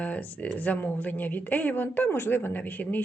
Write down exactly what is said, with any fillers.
замовлення від Avon та, можливо, на вихідний